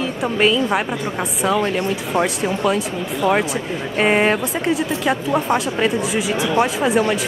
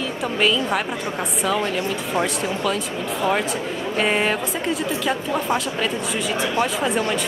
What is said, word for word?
E também vai para trocação, ele é muito forte, tem um punch muito forte. É, você acredita que a tua faixa preta de jiu-jitsu pode fazer uma diferença